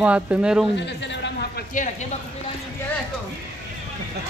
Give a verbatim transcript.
Vamos a tener un... ¿Qué le celebramos a cualquiera? ¿Quién va a cumplir años un día de esto?